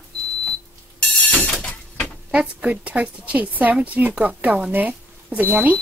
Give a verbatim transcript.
That's good toasted cheese sandwich you've got going there. Is it yummy?